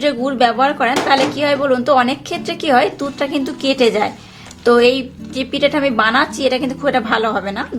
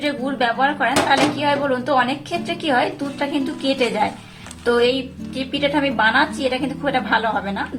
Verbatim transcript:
যে গুড় ব্যবহার করেন তাহলে কি হয় বলুন তো, অনেক ক্ষেত্রে কি হয় দুধটা কিন্তু কেটে যায়। তো এই যে পিঠাটা আমি বানাচ্ছি এটা কিন্তু খুব একটা ভালো হবে না।